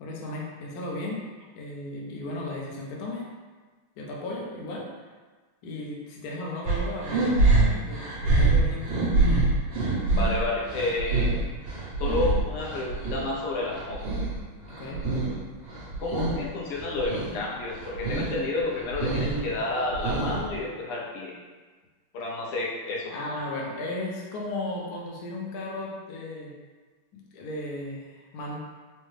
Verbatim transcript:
Por eso, men, piénsalo bien. Eh, y bueno, la decisión que tomes, yo te apoyo igual. Y si tienes alguna otra duda, yo, yo estoy aquí. Vale, vale. Eh, solo una pregunta más sobre las motos. Ok. ¿Cómo es que funciona lo de los cambios? Porque tengo entendido que primero le tienes que dar a la mano y después al pie. Pero no sé eso. Ah, bueno, es como conducir un carro de, de man-